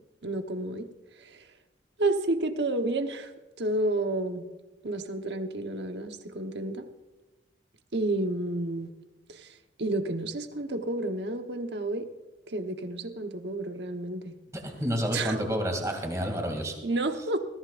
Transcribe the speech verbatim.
no como hoy. Así que todo bien, todo bastante tranquilo, la verdad, estoy contenta. Y, y lo que no sé es cuánto cobro, me he dado cuenta hoy que, de que no sé cuánto cobro realmente. ¿No sabes cuánto cobras? Ah, genial, maravilloso. No.